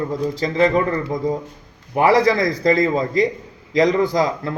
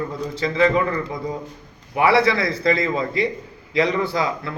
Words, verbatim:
ಇರ್ಬೋದು, ಚಂದ್ರೇಗೌಡರು ಇರ್ಬೋದು, ಭಾಳ ಜನ ಸ್ಥಳೀಯವಾಗಿ ಎಲ್ಲರೂ ಸಹ ನಮ್ಮ